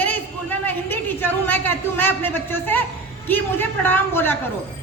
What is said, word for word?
मेरे स्कूल में मैं हिंदी टीचर हूँ, मैं कहती हूँ मैं अपने बच्चों से कि मुझे प्रणाम बोला करो।